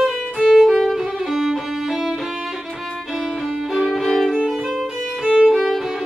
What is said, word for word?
(no speech)